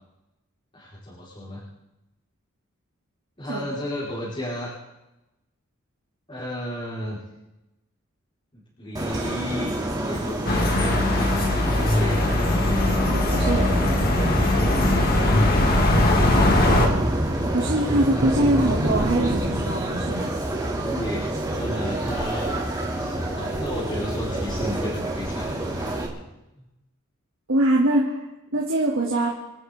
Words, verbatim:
怎么说呢？他的这个国家，呃，离不是因为这国家有很多，还是也扯了啊，但是我觉得说提示会非常多。哇，那那这个国家